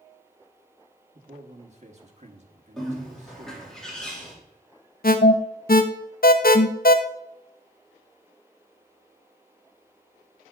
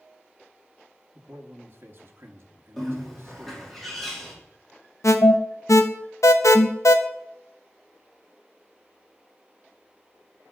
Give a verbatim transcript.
The poor woman's face was crimson.